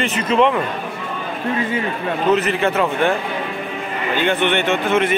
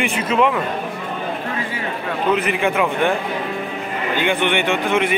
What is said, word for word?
besh yuk bormi? to'rt yuz ellik etrafida. Egasi o'zi aytayotdi to'rt yuz ellik